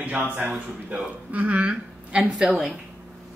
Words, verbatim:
John sandwich would be dope. Mm-hmm. And filling.